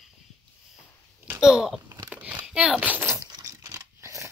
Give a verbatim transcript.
Oh. Yeah.